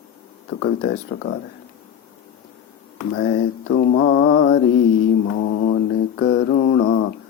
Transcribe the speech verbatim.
तो कविता इस प्रकार है। मैं तुम्हारी मौन करुणा